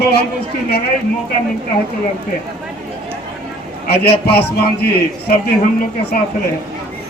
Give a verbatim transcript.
उसकी लड़ाई मौका मिलता है तो लड़ते हैं। अजय पासवान जी सब दिन हम लोग के साथ रहे।